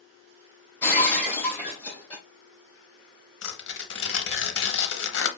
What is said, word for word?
(no speech)